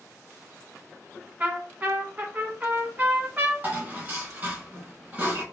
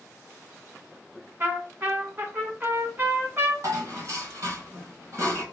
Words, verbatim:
(no speech)